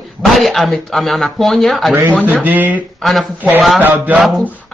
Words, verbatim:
bali ame, ame anaponya, aliponya, anafufua wafu,